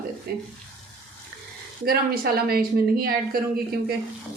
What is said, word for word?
देते हैं। गरम मसाला मैं इसमें नहीं ऐड करूँगी क्योंकि